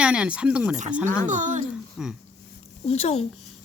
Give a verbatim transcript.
아니 아니 삼 등분 해봐. 삼 등분. 응. 엄청